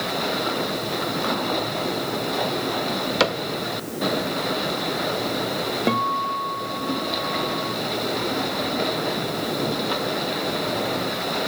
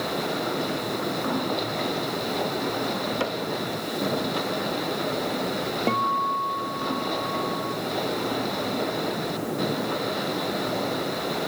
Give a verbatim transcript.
(no speech)